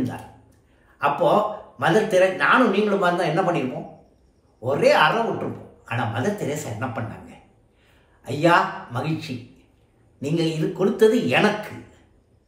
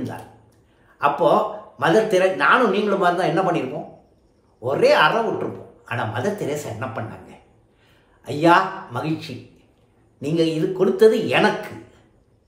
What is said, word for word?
அப்போ mother Teresa, நானும் நீங்களும் இருந்தா என்ன பண்ணிருப்போம்? ஒரே அறம் விட்டுருப்போம். ஆனா மதர் தெரேசா என்ன பண்ணாங்க? ஐயா மகிழ்ச்சி, நீங்க இது கொடுத்தது எனக்கு,